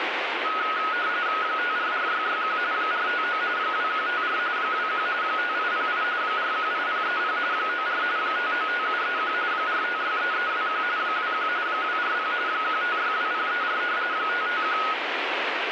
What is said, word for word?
(no speech)